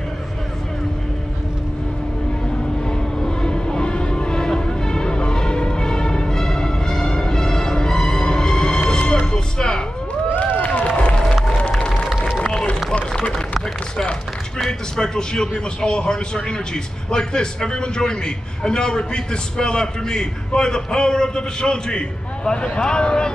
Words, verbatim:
The spectral shield, we must all harness our energies. Like this, everyone join me. And now repeat this spell after me. By the power of the Vishanti. By the power of